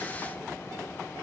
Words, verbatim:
(no speech)